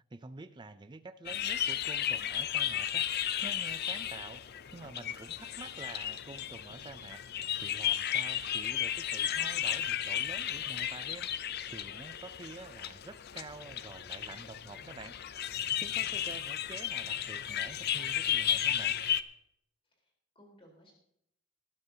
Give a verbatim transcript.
Thì không biết là những cái cách lớn nhất của côn trùng ở sa mạc á, nó nghe sáng tạo, nhưng mà mình cũng thắc mắc là côn trùng ở sa mạc thì làm sao chịu được cái sự thay đổi nhiệt độ lớn giữa ngày và đêm, thì nó có khi á là rất cao rồi lại lạnh đột ngột các bạn. Chúng có cái cơ thể chế nào đặc biệt để thích nghi với cái điều này không bạn? Côn trùng ở